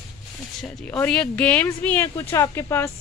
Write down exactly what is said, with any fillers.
अच्छा जी, और ये गेम्स भी हैं कुछ आपके पास?